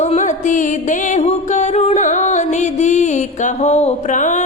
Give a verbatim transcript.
मति देहु करुणा निधि कहो प्राण